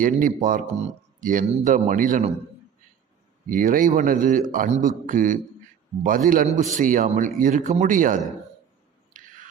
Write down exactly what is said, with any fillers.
எண்ணி பார்க்கும் எந்த மனிதனும் இறைவனது அன்புக்கு பதில் அன்பு செய்யாமல் இருக்க முடியாது.